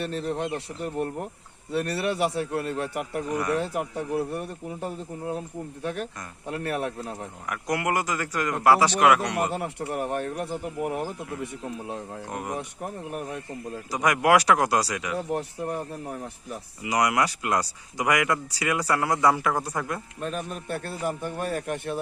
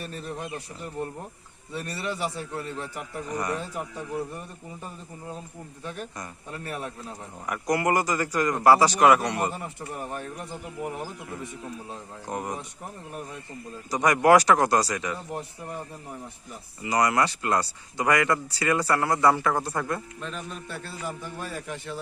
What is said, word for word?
নেবে ভাই দর্শকদের বলবো যে নিজেরা যাচাই করে নেবে, চারটা গরু দেয় চারটা গরু ভিতরে কোনটা যদি কোনো রকম কমতি থাকে তাহলে নেওয়া লাগবে না ভাই। আর কম্বলও তো দেখতে পাচ্ছেন বাতাস করা কম্বল, মাথা নষ্ট করা ভাই, এগুলো যত বড় হবে তত বেশি কম্বল হবে ভাই, বয়স কম এগুলো ভাই কম্বল। তো ভাই বয়সটা কত আছে এটা? বয়সটা ভাই আপনার নয় মাস প্লাস। নয় মাস প্লাস। তো ভাই এটা সিরিয়ালে চার নাম্বার দামটা কত থাকবে ভাই? এটা আপনার প্যাকেজের দাম থাকবে ভাই একাশি হাজার